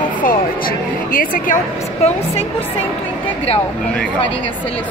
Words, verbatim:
Forte. E esse aqui é o pão cem por cento integral, com farinha selecionada.